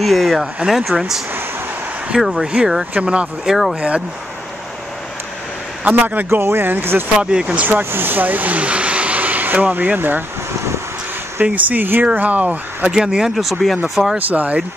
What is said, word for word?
A, uh, an entrance here over here coming off of Arrowhead. I'm not going to go in because it's probably a construction site and they don't want me in there. But you can see here how, again, the entrance will be on the far side.